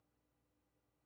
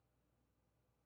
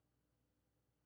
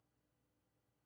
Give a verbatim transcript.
(no speech)